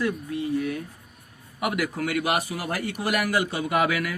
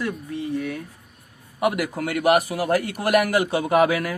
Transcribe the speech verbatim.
B ए। अब देखो मेरी बात सुनो भाई, इक्वल एंगल कब काबिल है?